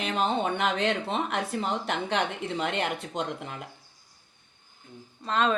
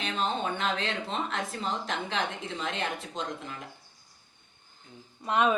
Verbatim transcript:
ஏமாவும் ஒன்றாவே இருக்கும், அரிசி மாவு தங்காது இது மாதிரி அரைச்சி போடுறதுனால. மாவு